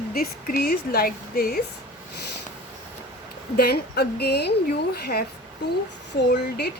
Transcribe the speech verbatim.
this crease like this. Then again you have to fold it